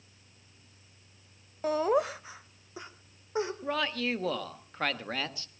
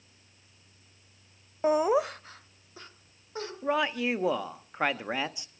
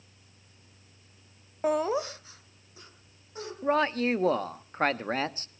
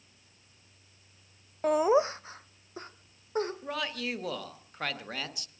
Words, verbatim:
Oh. Right you are, cried the rats.